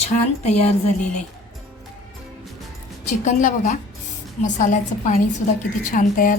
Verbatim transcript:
छान तयार झालेलं आहे. चिकनला बघा मसाल्याचं पाणी सुद्धा किती छान तयार